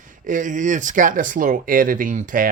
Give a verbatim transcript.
It's got this little editing tab